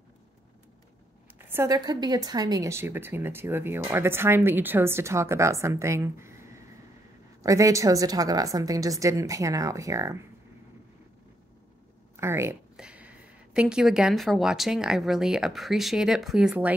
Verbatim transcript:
So there could be a timing issue between the two of you, or the time that you chose to talk about something, or they chose to talk about something, just didn't pan out here. All right. Thank you again for watching. I really appreciate it. Please like